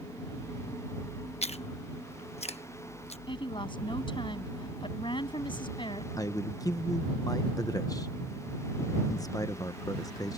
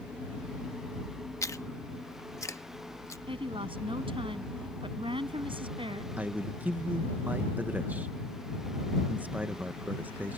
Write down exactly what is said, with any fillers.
Eddie lost no time, but ran for Missus Barrett. I will give you my address. In spite of our protestation,